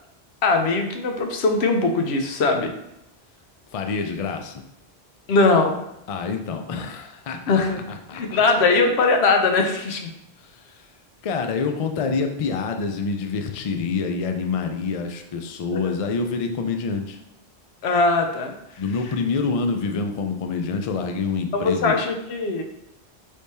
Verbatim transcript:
Ah, meio que minha profissão tem um pouco disso, sabe? Faria de graça? Não, Ah, então. nada, aí eu não faria nada, né? Cara, eu contaria piadas e me divertiria e animaria as pessoas. Aí eu virei comediante. Ah, tá. No meu primeiro ano vivendo como comediante, eu larguei um Então você emprego. acha que